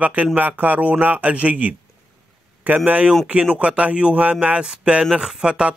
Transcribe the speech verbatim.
باقي المعكرونة الجيد. كما يمكنك طهيها مع سبانخ فتط